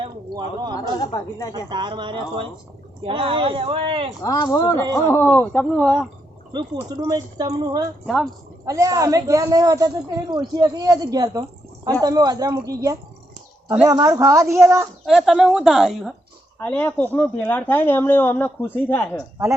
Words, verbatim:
તાર માર્યા કોઈ હા બોલ ઓહો ચમનું હે શું પૂછડું મે ચમનું હે ચમ અલે અમે ઘેર નહીં હોતા તો પેલી ડોશી હતી એ ઘેર તો અને તમે વાદરા મૂકી ગયા હવે અમારું ખાવા દીએલા અરે તમે હું ધાર્યું અલે કોકનો ભેલાડ થાય ને એમને અમને ખુશી થાય અલે